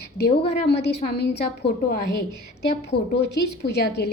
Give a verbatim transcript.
देवघरामध्ये स्वामींचा फोटो आहे, त्या फोटोचीच पूजा केली